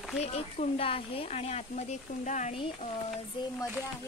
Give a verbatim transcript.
हे एक कुंड आहे आणि आतमध्ये एक कुंड आणि जे मध्ये आहे